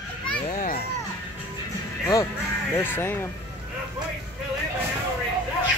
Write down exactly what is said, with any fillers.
Yeah. Look, there's Sam.